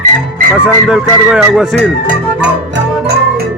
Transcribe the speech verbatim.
pasando el cargo de alguacil.